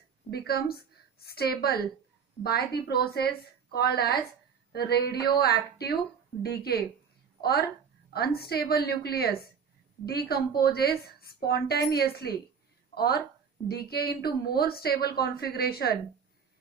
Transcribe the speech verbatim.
becomes stable by the process called as radioactive decay, or unstable nucleus decomposes spontaneously or decay into more stable configuration.